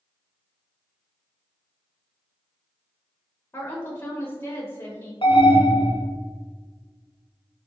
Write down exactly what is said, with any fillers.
Our Uncle John is dead, said he.